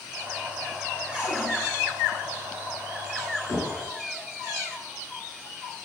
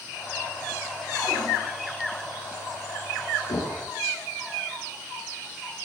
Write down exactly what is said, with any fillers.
(no speech)